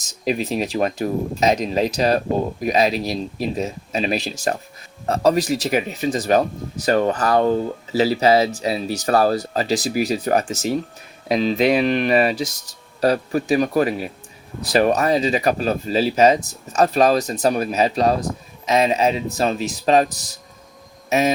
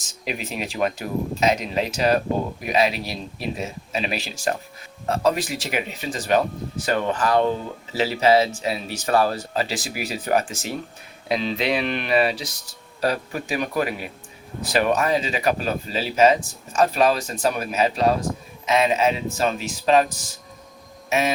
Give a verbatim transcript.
everything that you want to add in later, or you're adding in in the animation itself. Uh, obviously check out reference as well, so how lily pads and these flowers are distributed throughout the scene, and then uh, just uh, put them accordingly. So I added a couple of lily pads without flowers, and some of them had flowers, and added some of these sprouts, and